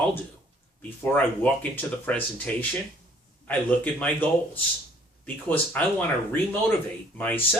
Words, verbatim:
I'll do. Before I walk into the presentation, I look at my goals because I want to remotivate myself.